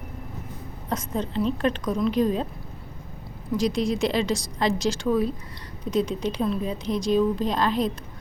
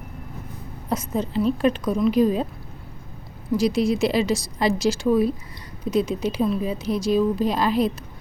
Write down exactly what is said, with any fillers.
अस्तर आणि कट करून घेऊयात. जिथे जिथे ॲडजस्ट ॲडजस्ट होईल तिथे तिथे ठेवून घेऊयात. हे जे उभे आहेत